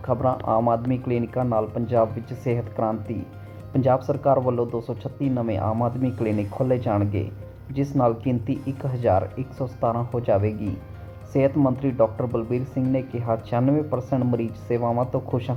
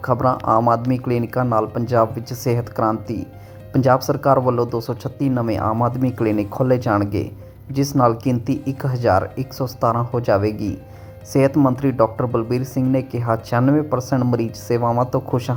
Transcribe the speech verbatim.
ਖਬਰਾਂ ਆਮ ਆਦਮੀ ਕਲੀਨਿਕਾਂ ਨਾਲ ਪੰਜਾਬ ਵਿੱਚ ਸਿਹਤ ਕ੍ਰਾਂਤੀ। ਪੰਜਾਬ ਸਰਕਾਰ ਵੱਲੋਂ ਦੋ ਸੌ ਛੱਤੀ ਨਵੇਂ ਆਮ ਆਦਮੀ ਕਲੀਨਿਕ ਖੋਲ੍ਹੇ ਜਾਣਗੇ, ਜਿਸ ਨਾਲ ਗਿਣਤੀ ਇੱਕ ਹਜ਼ਾਰ ਇੱਕ ਸੌ ਸਤਾਰਾਂ ਹੋ ਜਾਵੇਗੀ। ਸਿਹਤ ਮੰਤਰੀ ਡਾਕਟਰ ਬਲਬੀਰ ਸਿੰਘ ਨੇ ਕਿਹਾ, ਛਿਆਨਵੇਂ ਪਰਸੈਂਟ ਮਰੀਜ਼ ਸੇਵਾਵਾਂ ਤੋਂ ਖੁਸ਼